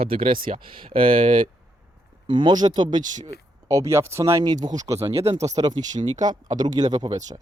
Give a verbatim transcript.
dygresja. Może to być objaw co najmniej dwóch uszkodzeń. Jeden to sterownik silnika, a drugi lewe powietrze.